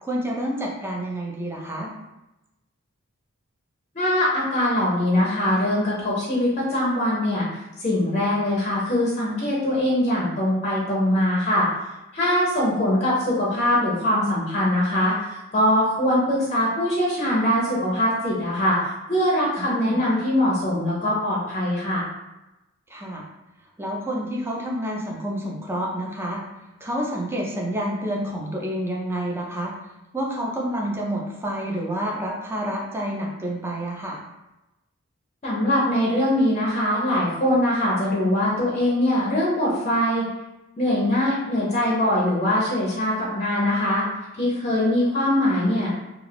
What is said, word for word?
ควรจะเริ่มจัดการยังไงดีล่ะคะถ้าอาการเหล่านี้นะคะเริ่มกระทบชีวิตประจำวันเนี่ยสิ่งแรกเลยค่ะคือสังเกตตัวเองอย่างตรงไปตรงมาค่ะถ้าส่งผลกับสุขภาพหรือความสัมพันธ์นะคะก็ควรปรึกษาผู้เชี่ยวชาญด้านสุขภาพจิตอะค่ะเพื่อรับคำแนะนำที่เหมาะสมแล้วก็ปลอดภัยค่ะ ค่ะแล้วคนที่เขาทำงานสังคมสงเคราะห์นะคะเขาสังเกตสัญญาณเตือนของตัวเองยังไงล่ะคะว่าเขากำลังจะหมดไฟหรือว่ารับภาระใจหนักเกินไปอะค่ะสำหรับในเรื่องนี้นะคะหลายคนนะคะจะดูว่าตัวเองเนี่ยเริ่มหมดไฟเหนื่อยง่ายเหนื่อยใจบ่อยหรือว่าเฉื่อยชากับงานนะคะที่เคยมีความหมายเนี่ย